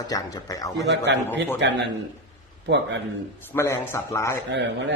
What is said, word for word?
อาจารย์จะไปเอาที่ว่ากันพิษกันนั่นพวกอันแมลงสัตว์ร้ายเออ